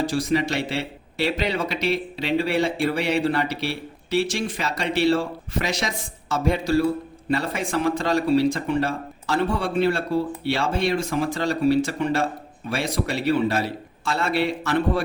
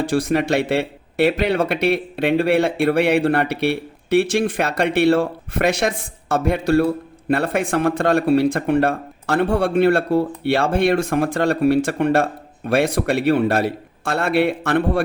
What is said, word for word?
చూసినట్లయితే ఏప్రిల్ ఒకటి రెండు వేల ఇరవై ఐదు నాటికి టీచింగ్ ఫ్యాకల్టీలో ఫ్రెషర్స్ అభ్యర్థులు నలభై సంవత్సరాలకు మించకుండా, అనుభవజ్ఞులకు యాభై ఏడు సంవత్సరాలకు మించకుండా వయస్సు కలిగి ఉండాలి. అలాగే అనుభవ